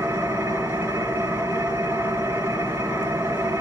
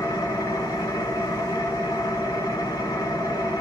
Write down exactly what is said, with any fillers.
(no speech)